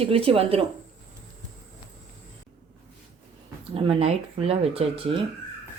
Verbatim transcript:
குளிச்சு வந்துடும். நம்ம நைட் ஃபுல்லாக வச்சாச்சு.